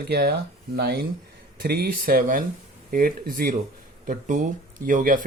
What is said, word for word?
क्या आया nine three seven eight zero, तो टू ये हो गया